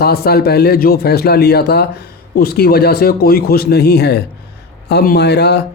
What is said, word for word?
सात साल पहले जो फैसला लिया था उसकी वजह से कोई खुश नहीं है। अब मायरा